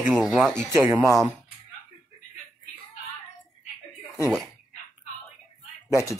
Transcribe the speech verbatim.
You will run, you tell your mom. Anyway, back to